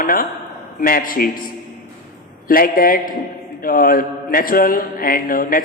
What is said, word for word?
on a map sheets. Like that, uh, natural and uh, natural